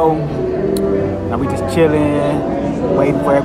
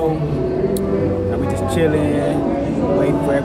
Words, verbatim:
Now we just chilling, waiting for